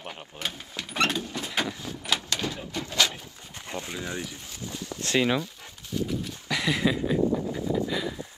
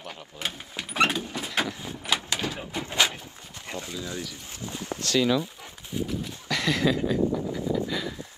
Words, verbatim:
para poder. Está pleñadísimo. Sí, ¿no?